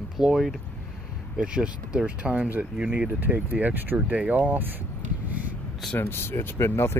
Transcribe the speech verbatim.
employed. It's just there's times that you need to take the extra day off since it's been nothing